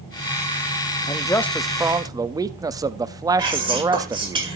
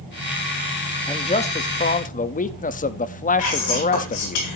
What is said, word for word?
and just as prone to the weakness of the flesh as the rest of you.